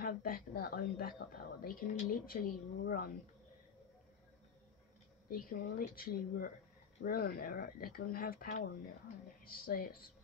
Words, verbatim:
have back their own backup power. They can literally run. They can literally run in there. Right? They can have power in their eyes. So it's